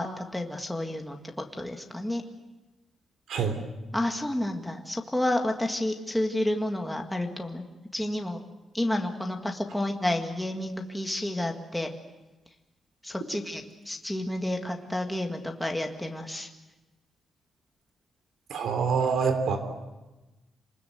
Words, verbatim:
例えばそういうのってことですかね。はい。あ、そうなんだ。そこは私通じるものがあると思う。うちにも今のこのパソコン以外にゲーミング ピーシー があって、そっちで Steam で買ったゲームとかやってます。ああ、やっぱ